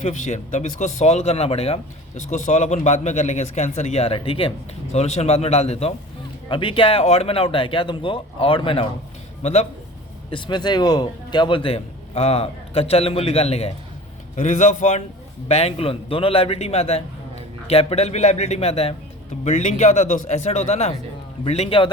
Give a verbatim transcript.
Fifth share. तब इसको solve करना पड़ेगा, तो इसको सॉल्व अपन बाद में कर लेंगे। इसका आंसर ये आ रहा है, ठीक है। सॉल्यूशन बाद में डाल देता हूँ। अभी क्या है, ऑड मैन आउट है क्या तुमको? ऑड मैन आउट मतलब इसमें से वो क्या बोलते हैं, हाँ कच्चा नींबू निकालने गए। रिजर्व फंड, बैंक लोन दोनों लाइबिलिटी में आता है, कैपिटल भी लाइबिलिटी में आता है। तो बिल्डिंग क्या होता है दोस्त? एसेट होता है ना। बिल्डिंग क्या होता है?